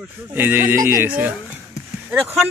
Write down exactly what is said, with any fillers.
এই যে এই